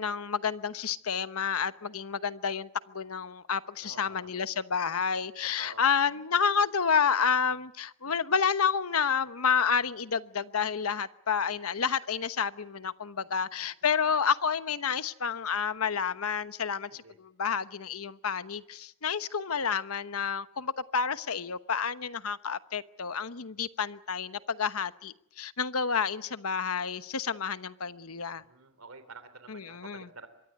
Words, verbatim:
ng magandang sistema at maging maganda yung takbo ng, ah, pagsasama Oo. nila sa bahay. Ah, Totoo. nakakatuwa, um, wala wala na akong na maaaring idagdag dahil lahat pa ay na lahat ay nasabi mo na kumbaga. Pero ako ay may nais pang, ah, malaman. Salamat sa Sige. pagbabahagi ng iyong panig. Nais kong malaman na kumbaga para sa iyo, paano nakakaapekto ang hindi pantay na paghahati ng gawain sa bahay sa samahan ng pamilya? Hmm, okey para kita naman yung Mm. pabalik